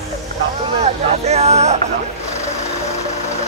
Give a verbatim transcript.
안녕하세요.